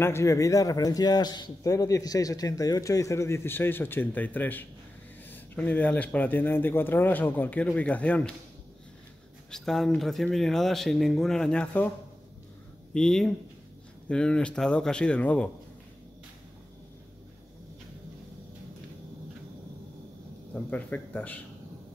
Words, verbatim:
Snacks y bebidas, referencias cero dieciséis ochenta y ocho y cero dieciséis ochenta y tres. Son ideales para tienda veinticuatro horas o cualquier ubicación. Están recién vinienadas sin ningún arañazo y tienen un estado casi de nuevo. Están perfectas.